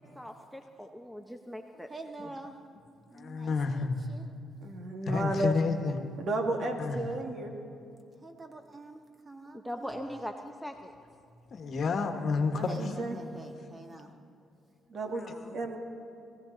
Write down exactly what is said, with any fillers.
Ooh, just make the. Hey, Nora. Nice to meet you. Double M still in here. Hey, Double M, come on. Double M, you got two seconds. Yeah, I'm coming. Double M.